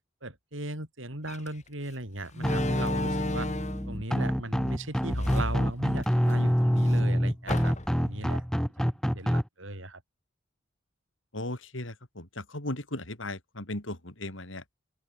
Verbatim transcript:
เปิดเพลง เสียงดัง ดนตรี อะไรอย่างเงี้ย มันทำให้เรารู้สึกว่า ตรงนี้แหละมันไม่ใช่ที่ของเรา เราไม่อยากจะมาอยู่ตรงนี้เลย อะไรอย่างเงี้ยครับ ตรงนี้แหละประเด็นหลักเลยอะครับ โอเคเลยครับผม จากข้อมูลที่คุณอธิบายความเป็นตัวของคุณเองมาเนี่ย